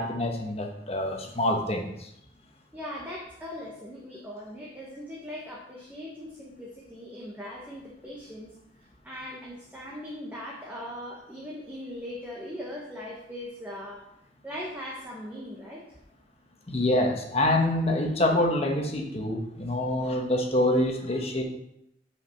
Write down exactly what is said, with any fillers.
happiness in that uh, small things. Yeah, that's a lesson we all need, isn't it? Like appreciating simplicity, embracing the patience, and understanding that uh, even in later years, life is uh, life has some meaning, right? Yes, and it's about legacy too. You know, the stories they shape